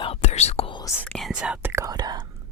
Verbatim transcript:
of their schools in South Dakota.